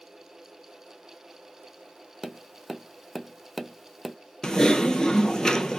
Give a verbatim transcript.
(no speech)